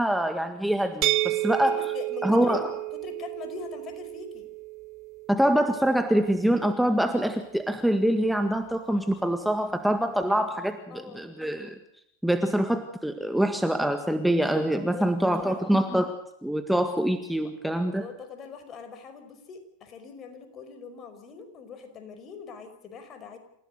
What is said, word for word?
يعني هي هاديه بس بقى من هو كتر الكتمه دي هتنفجر فيكي. هتقعد بقى تتفرج على التلفزيون او تقعد بقى في الاخر اخر الليل هي عندها طاقه مش مخلصاها فتقعد بقى تطلعها بحاجات ب... ب... ب... بتصرفات وحشه بقى سلبيه مثلا تقعد تقعد تتنطط وتقف فوقيكي والكلام ده. الطاقه ده لوحده انا بحاول بصي اخليهم يعملوا كل اللي هم عاوزينه ونروح التمارين، ده عايز سباحه، ده عايز